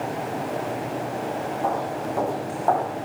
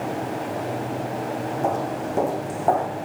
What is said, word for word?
(no speech)